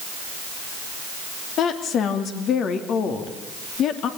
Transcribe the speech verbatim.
That sounds very old, yet